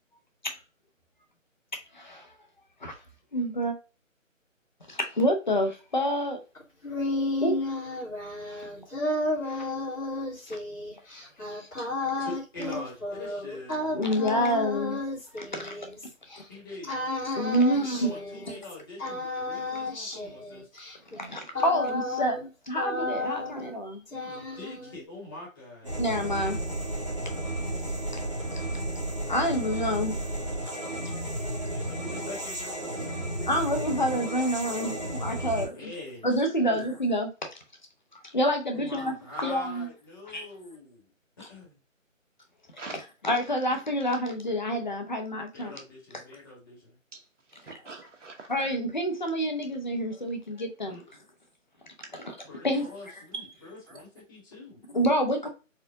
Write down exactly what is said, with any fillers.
But what the fuck? Ring around the rosy, a pocket full of posies. Ashes, ashes. Oh, so how did it? How turn it on? Oh my god. Never mind. I don't even know. I'm looking for the green on my card. Oh, there she goes. There she goes. You like the bitch on my yeah. Alright, cause I figured out how to do it. I had to private my account. Alright, ping some of your niggas in here so we can get them. Ping. Bro, wake up.